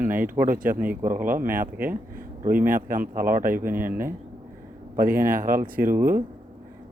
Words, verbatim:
Night కూడా వచ్చేస్తున్నాయి ఈ గురకలో మేతకి, రొయ్యి మేతకి అంత అలవాటు అయిపోయినాయండి. పదిహేను ఎకరాల చెరువు